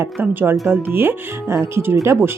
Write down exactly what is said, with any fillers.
একদম জল টল দিয়ে খিচুড়িটা বসিয়ে